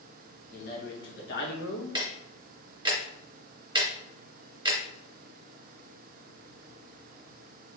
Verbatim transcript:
He led her into the dining room.